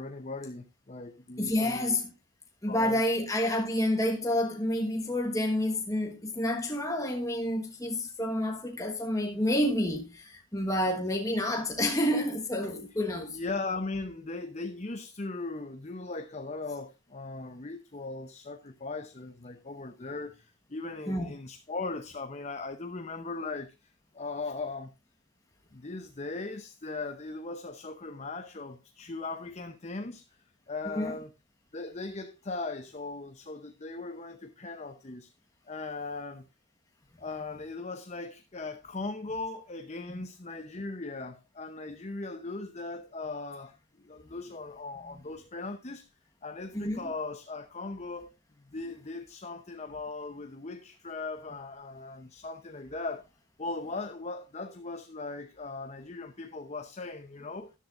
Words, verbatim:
Yes, but I, I at the end I thought maybe for them it's, it's natural. I mean, he's from Africa, so may, maybe, but maybe not. So who knows? Yeah, I mean they they used to do like a lot of uh, rituals, sacrifices, like over there, even in in sports. I mean, I, I do remember like uh, these days that it was a soccer match of two African teams, Mm-hmm. and they, they get tied, so so that they were going to penalties, and and it was like uh, Congo against Nigeria, and Nigeria lose that uh, lose on, on, on those penalties, and it's Mm-hmm. because uh, Congo did, did something about with witchcraft uh, and something like that. Well, what what that was like uh, Nigerian people was saying, you know.